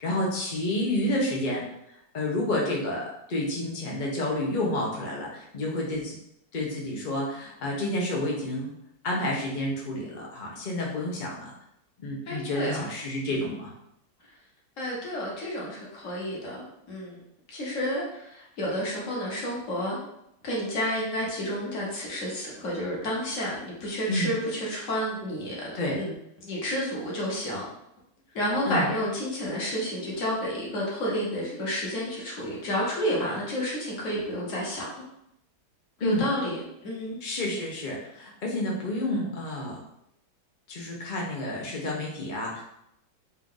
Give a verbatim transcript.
然后其余的时间，呃，如果这个对金钱的焦虑又冒出来了，你就会对自对自己说，呃，这件事我已经安排时间处理了哈，现在不用想了。嗯，哎，你觉得你想对哦。试试这种吗？哎，对哦，这种是可以的。嗯，其实有的时候呢，生活更加应该集中在此时此刻，就是当下，你不缺吃嗯，不缺穿，你对，嗯你知足就行。然后把这种金钱的事情就交给一个特定的这个时间去处理，只要处理完了，这个事情可以不用再想了。有道嗯，理。嗯是是是，而且呢，不用呃，就是看那个社交媒体啊，